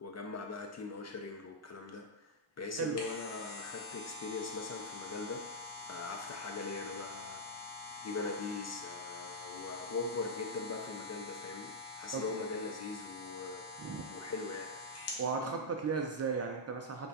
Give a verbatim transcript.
واجمع بقى تيم اوشرنج والكلام ده، بحيث ان انا خدت اكسبيرينس مثلا في المجال ده فافتح حاجه ليا انا بقى دي بناديس واكبر جدا بقى في المجال ده، فاهمني؟ حاسس ان هو مجال لذيذ وحلو يعني. وهتخطط ليها ازاي يعني؟ انت مثلا